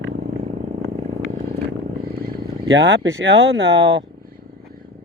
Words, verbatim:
Ja, bist du auch noch?